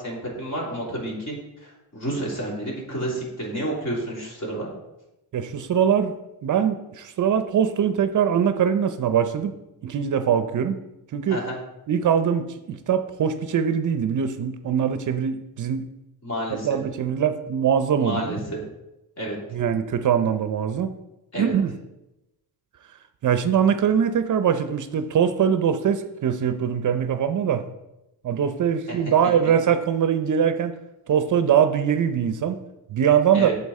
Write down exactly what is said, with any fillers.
sempatim var ama tabii ki Rus eserleri bir klasiktir. Ne okuyorsun şu sıralar? Ya şu sıralar ben şu sıralar Tolstoy'un tekrar Anna Karenina'sına başladım. İkinci defa okuyorum. Çünkü ilk aldığım ç- kitap hoş bir çeviri değildi biliyorsun. Onlar da çeviri bizim Maalesef. kitaplarda çeviriler muazzam oluyor. Maalesef. Evet. Yani kötü anlamda muazzam. Evet. Ya şimdi Anna Karenina'ya tekrar başladım. İşte Tolstoy'la Dostoyevski kıyası yapıyordum kendi kafamda da. Ha, Dostoyevski daha evrensel konuları incelerken Tolstoy daha dünyevi bir insan. Bir yandan da Evet.